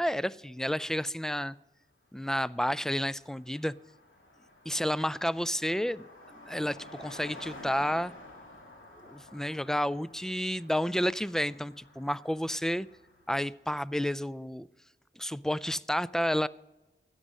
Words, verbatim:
Já era, filho. Ela chega assim na, na baixa, ali na escondida, e se ela marcar você, ela, tipo, consegue tiltar, né, jogar a ult da onde ela estiver. Então, tipo, marcou você, aí, pá, beleza, o suporte starta, ela